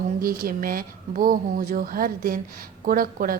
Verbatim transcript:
कहूँगी कि मैं वो हूँ जो हर दिन कुड़क कुड़क